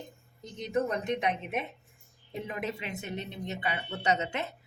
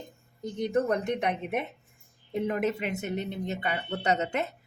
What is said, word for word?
ಈಗ ಇದು ಹೊಲ್ದಿದ್ದಾಗಿದೆ. ಇಲ್ಲಿ ನೋಡಿ ಫ್ರೆಂಡ್ಸ್, ಇಲ್ಲಿ ನಿಮಗೆ ಕಾ ಗೊತ್ತಾಗುತ್ತೆ